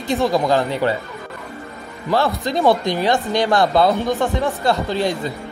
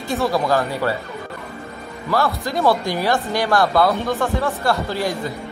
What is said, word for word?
いけそうかもわからんねこれ。まあ普通に持ってみますね。まあバウンドさせますかとりあえず。